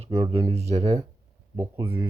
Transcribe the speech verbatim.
Gördüğünüz üzere dokuz yüz